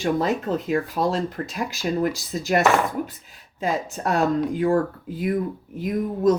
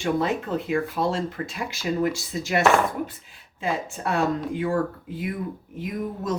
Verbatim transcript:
Michael here, call in protection, which suggests, whoops, that um, you're, you, you will